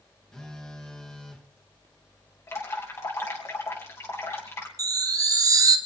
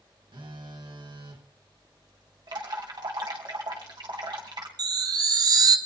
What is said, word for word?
(no speech)